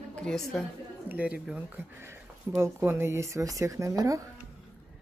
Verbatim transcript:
кресло для ребенка. Балконы есть во всех номерах.